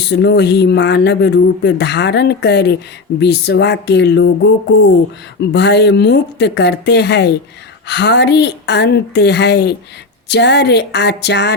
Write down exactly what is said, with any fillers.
विष्णु ही मानव रूप धारण कर विश्व के लोगों को भय मुक्त करते हैं। हरि अंत है चर आचार